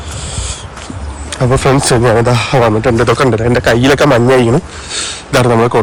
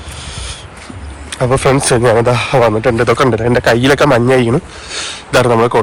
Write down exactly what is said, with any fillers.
അപ്പോൾ ഫ്രണ്ട്സ് ഞാനിതാ വന്നിട്ടുണ്ട്. ഇതൊക്കെ ഉണ്ട്, എൻ്റെ കയ്യിലൊക്കെ മഞ്ഞായിരിക്കണം. ഇതാണ് നമ്മൾ